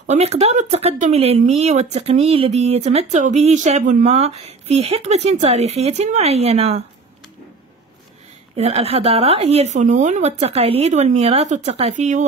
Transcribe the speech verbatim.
ومقدار التقدم العلمي والتقني الذي يتمتع به شعب ما في حقبة تاريخية معينة. إذن الحضارة هي الفنون والتقاليد والميراث الثقافي